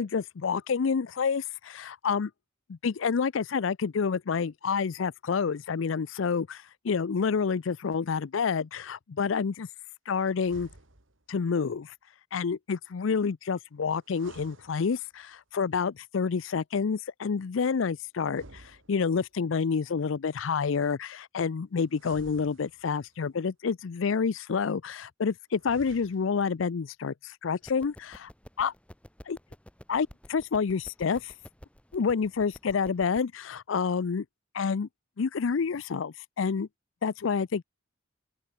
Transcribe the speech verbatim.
just walking in place. Um, be, and like I said, I could do it with my eyes half closed. I mean, I'm so, you know, literally just rolled out of bed, but I'm just starting to move. And it's really just walking in place for about thirty seconds. And then I start, you know, lifting my knees a little bit higher and maybe going a little bit faster. But it's, it's very slow. But if, if I were to just roll out of bed and start stretching, I, I first of all, you're stiff when you first get out of bed, um, and you could hurt yourself. And that's why I think